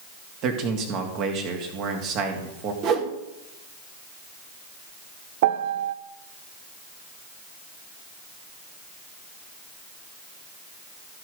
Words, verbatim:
Thirteen small glaciers were in sight before.